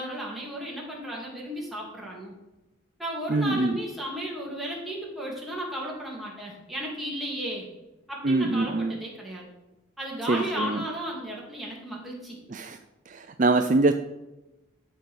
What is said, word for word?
அவர்கள் அனைவரும் என்ன பண்றாங்க? விரும்பி சாப்பிடுறாங்க. நான் ஒரு ம், நாளுமே ம். சமையல் ஒரு வேளை தீட்டு போயிடுச்சுன்னா நான் கவலைப்பட மாட்டேன். எனக்கு இல்லையே! ம், அப்படின்னு நான் ம், ம். கவலைப்பட்டதே கிடையாது. அது சரி, காலி சரிங்க. ஆனா தான் அந்த இடத்துல எனக்கு மகிழ்ச்சி. நாம செஞ்ச